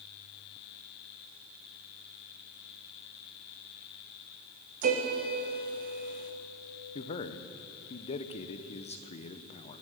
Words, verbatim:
You heard, he dedicated his creative power.